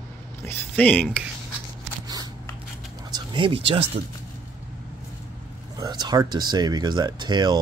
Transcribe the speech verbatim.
I think so, maybe just the, it's hard to say because that tail